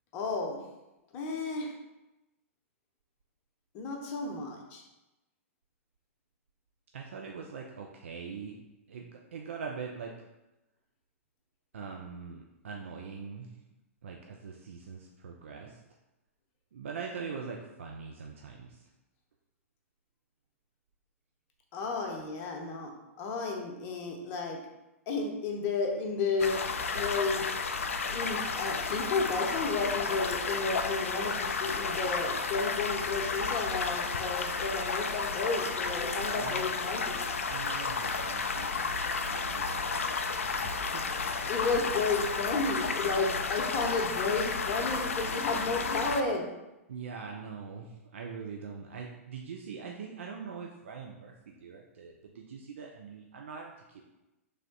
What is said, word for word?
Oh, eh, not so much. I thought it was like okay. It g- it got a bit like um annoying like as the seasons progressed. But I thought it was like funny sometimes. Oh yeah, no. Oh, in, in like in in the in the most in uh, simple fashion, yeah, in the in the in the, one of the- in the twenty twenty-three season of, of, of American Boys, where I'm the very funny. It was very funny. Like I found it very funny because he had no talent. Yeah, no, I really don't. I did you see? I think I don't know if Ryan Murphy directed it, but did you see that? And uh, no, I don't think he did.